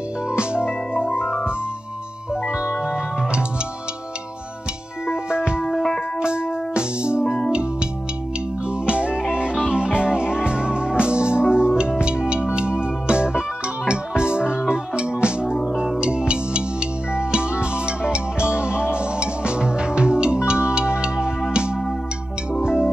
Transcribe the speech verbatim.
(no speech)